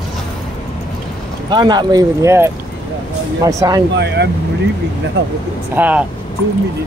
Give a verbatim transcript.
I'm not leaving yet. Yeah, well, yeah, my sign. My, I'm leaving now. Ah. Two minutes.